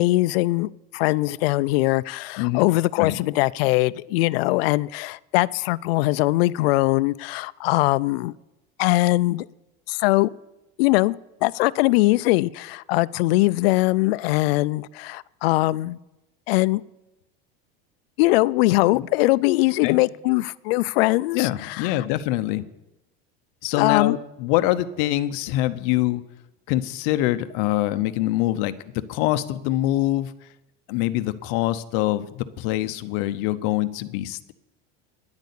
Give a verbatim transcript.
amazing friends down here Mhm. over the course Right. of a decade, you know, and that circle has only grown. Um, and so, you know, that's not going to be easy uh, to leave them, and um, and you know, we hope it'll be easy to Okay. make new new friends. Yeah. Yeah, definitely. So now, Um, what other things have you considered uh, making the move? Like the cost of the move, maybe the cost of the place where you're going to be